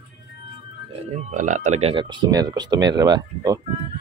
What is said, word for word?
Yan, wala talagang ka-customer, customer ba? Oh.